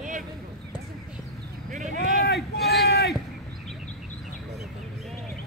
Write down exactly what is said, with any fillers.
Wait! Wait! Wait!